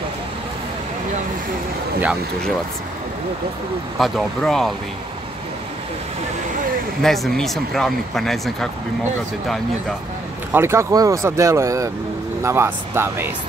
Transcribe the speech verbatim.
Javni tužilac. Pa dobro, ali... Ne znam, nisam pravnik, pa ne znam kako bi mogao detaljnije da... Ali kako evo sad deluje na vas ta vest?